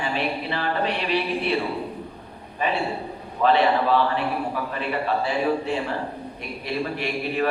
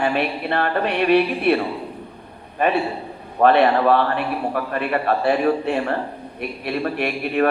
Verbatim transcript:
හැම එක්කිනාටම ඒ වේගය තියෙනවා. පැහැදිලිද? වල යන වාහනයකින් මොකක් හරි එකක් අතෑරියොත් එහෙම එක් එලිම කේක් ගෙඩිය